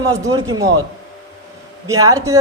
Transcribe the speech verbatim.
मजदूर की मौत। बिहार के